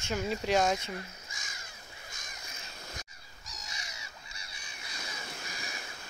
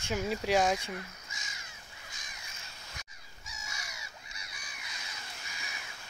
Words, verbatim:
Прячем, не прячем.